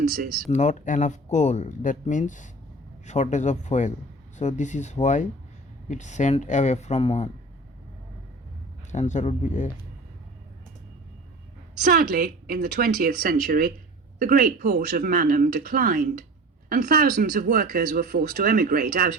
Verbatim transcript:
not enough coal, that means shortage of fuel. So this is why it sent away from one. Answer would be A. Sadly, in the twentieth century, the great port of Mannum declined, and thousands of workers were forced to emigrate out